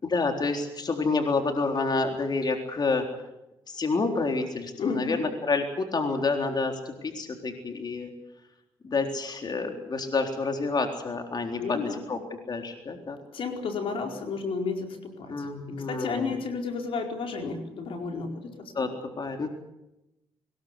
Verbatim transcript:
Да, то есть, чтобы не было подорвано доверие к всему правительству, наверно, Мгм. корольку тому, да, надо отступить всё-таки и дать, э, государству развиваться, а не падать в Именно. пропасть дальше, да, так? Тем, кто заморался, нужно уметь отступать. И, кстати, они, Мгм. эти люди, вызывают уважение, кто добровольно уходит в Кто отставку. отступает. М